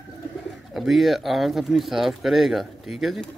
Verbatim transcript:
अभी ये आँख अपनी साफ़ करेगा, ठीक है जी।